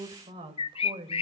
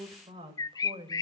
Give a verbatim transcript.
Fog poured